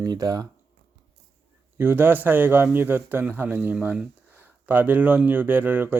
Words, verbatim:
입니다. 유다 사회가 믿었던 하느님은 바빌론 유배를